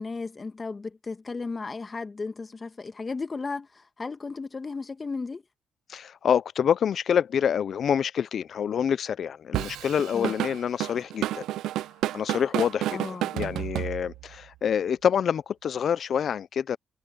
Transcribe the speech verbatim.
ناس، أنت بتتكلم مع أي حد، أنت س مش عارفة إيه، الحاجات دي كلّها، هل كنت بتواجه مشاكل من دي؟ آه، كنت باواجه مشكلة كبيرة أوي، هُم مشكلتين هاقولهم لِك سريعًا. المشكلة الأولانية إن أنا صريح جدًا، أنا صريح وواضح جدًا، آه. يعني آآ طبعًا لمّا كنت صغير شوية عن كده